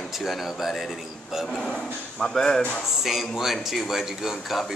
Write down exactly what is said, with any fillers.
Too, I know about editing, bub. My bad. Same one too. Why'd you go and copy